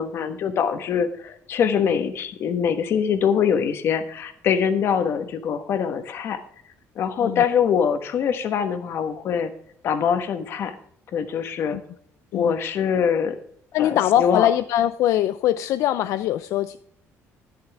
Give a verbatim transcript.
饭，就导致确实每一题每个星期都会有一些被扔掉的这个坏掉的菜。然后，但是我出去吃饭的话，我会打包剩菜。对，就是我是。那你打包回来一般会会吃掉吗？还是有收起？